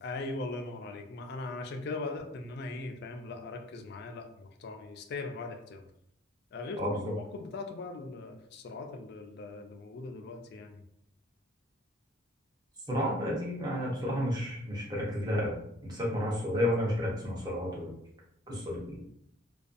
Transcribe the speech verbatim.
ايوه الله ينور عليك. ما انا عشان كده بدات ان انا ايه فاهم، لا اركز معاه، لا محترم يستاهل الواحد يحترمه. آه، غير اه طبعا بالظبط. المواقف بتاعته بقى ال- في الصراعات اللي, اللي موجوده دلوقتي يعني. الصراحة دلوقتي أنا بصراحة مش مش بركز لها أوي، بالذات مع السعودية، وأنا مش بركز مع الصراعات والقصة دي.